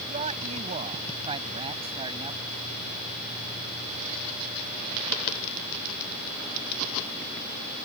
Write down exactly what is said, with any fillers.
Right you are. Tried the rack starting up.